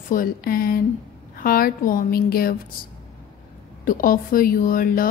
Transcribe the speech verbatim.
full and heartwarming gifts to offer your love